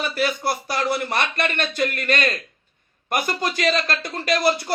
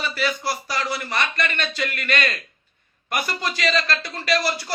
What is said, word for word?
తీసుకొస్తాడు అని మాట్లాడిన చెల్లినే పసుపు చీర కట్టుకుంటే ఓర్చుకో